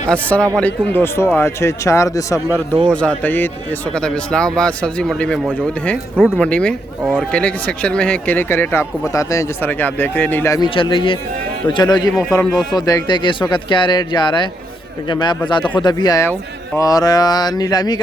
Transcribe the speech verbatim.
अस्सलाम वालेकुम दोस्तों, आज है चार दिसंबर दो हज़ार तेईस। इस वक्त हम इस्लामाबाद सब्ज़ी मंडी में मौजूद हैं, फ्रूट मंडी में, और केले के सेक्शन में है। केले का रेट आपको बताते हैं। जिस तरह के आप देख रहे हैं नीलामी चल रही है, तो चलो जी मुहतरम दोस्तों देखते हैं कि इस वक्त क्या रेट जा रहा है, क्योंकि मैं बाज़ार तो ख़ुद अभी आया हूँ और नीलामी